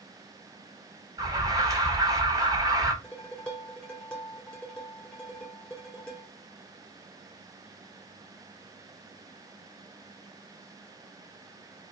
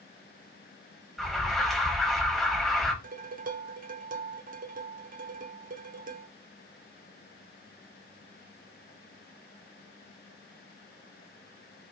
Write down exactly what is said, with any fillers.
(no speech)